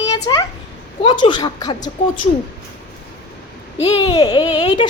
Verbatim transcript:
নিয়েছে, কচু শাক খাচ্ছে, কচু। এইটা